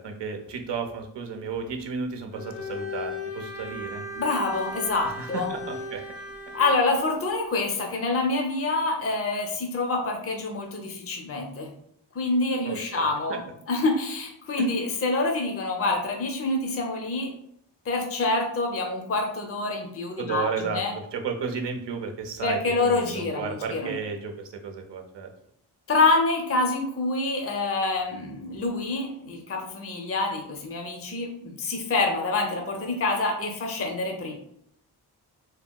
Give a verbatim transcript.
Anche citofono, scusami, ho dieci minuti son passato a salutarti, posso salire? Bravo, esatto. Okay. Allora, la fortuna è questa, che nella mia via, ehm, si trova parcheggio molto difficilmente, quindi Okay. riusciamo. Quindi se loro ti dicono: "Guarda, tra dieci minuti siamo lì", per certo abbiamo un quarto d'ora in più di D'ora, esatto. margine C'è qualcosina in più perché sai perché che loro devi devono girano, trovare girano. parcheggio, queste cose qua, certo. Tranne il caso in cui, ehm, lui, il capofamiglia di questi miei amici, mhmm, si ferma davanti alla porta di casa e fa scendere Pri.